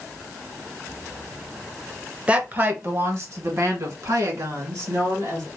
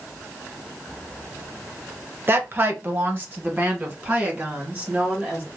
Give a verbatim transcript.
That pipe belongs to the band of Payagans known as